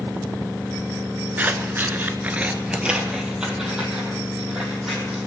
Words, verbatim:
(no speech)